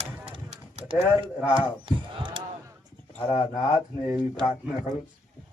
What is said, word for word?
પટેલ રામ. મારા નાથને એવી પ્રાર્થના કરું